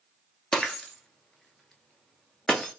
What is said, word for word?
(no speech)